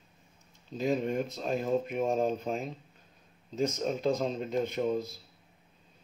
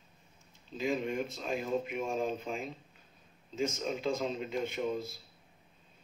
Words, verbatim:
Dear viewers, I hope you are all fine. This ultrasound video shows